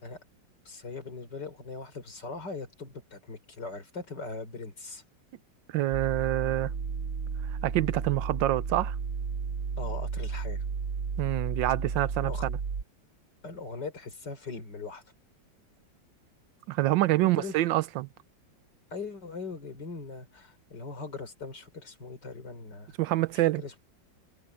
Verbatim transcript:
أنا بس هي بالنسبة لي أغنية واحدة بصراحة، هي التوب بتاعت مكي، لو عرفتها تبقى برنس. آه، اكيد بتاعت المخدرات صح. اه، قطر الحياة. امم بيعدي سنه بسنه الأغ... بسنه. الأغنية تحسها فيلم لوحده. ده هما جايبين وغير ممثلين الف... اصلا. أيوه أيوه، جايبين اللي هو هجرس ده، مش فاكر اسمه ايه تقريبا. اسمه محمد مش سالم. فاكر اسمه.